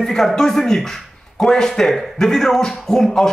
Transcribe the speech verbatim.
Ficar dois amigos com a hashtag David Araújo rumo aos